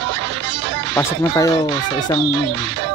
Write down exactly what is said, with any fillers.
Pasok na tayo sa isang